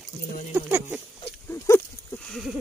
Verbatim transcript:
Ginawa niya naman.